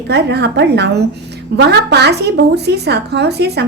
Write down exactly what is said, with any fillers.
कर राह पर लाऊं। वहां पास ही बहुत सी शाखाओं से